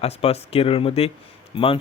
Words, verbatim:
आसपास केरळमध्ये मान्सून